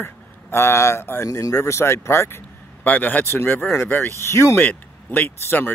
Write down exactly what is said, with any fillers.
uh, in, in Riverside Park by the Hudson River on a very humid late summer